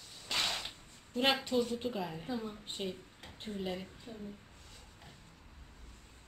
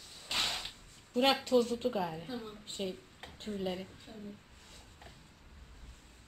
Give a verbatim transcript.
Bırak tozludu gari. Tamam. Şey tüyleri. Tamam.